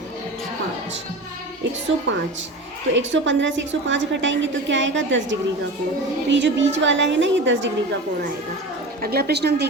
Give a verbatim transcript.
पाँच, एक सौ पाँच। तो एक सौ पंद्रह से एक सौ पाँच घटाएंगे तो क्या आएगा, दस डिग्री का कोण। तो ये जो बीच वाला है ना, ये दस डिग्री का कोण आएगा। अगला प्रश्न हम देख